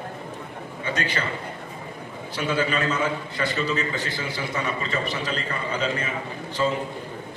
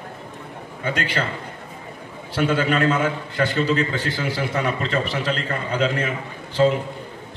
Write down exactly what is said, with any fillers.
अध्यक्षा संत जगनाडे महाराज शासकीय औद्योगिक प्रशिक्षण संस्था नागपूरच्या उपसंचालिका आदरणीय सौ